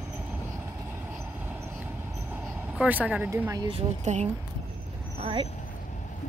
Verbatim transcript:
Of course, I gotta do my usual thing. Alright.